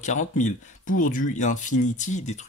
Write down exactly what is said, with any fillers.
quarante mille. Pour du infinity, des trucs